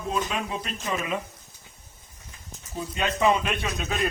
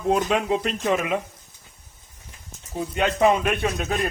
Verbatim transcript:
Borben go pinchorla ku diaj foundation de gari